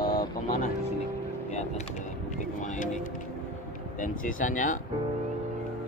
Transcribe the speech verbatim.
uh, pemanah di sini di atas uh, bukit pemanah ini, dan sisanya